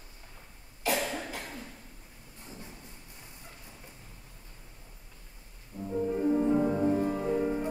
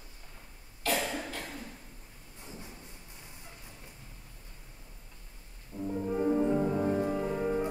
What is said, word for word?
(no speech)